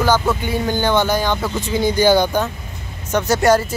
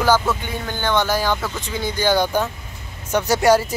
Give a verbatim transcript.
आपको क्लीन मिलने वाला है। यहाँ पे कुछ भी नहीं दिया जाता। सबसे प्यारी चीज़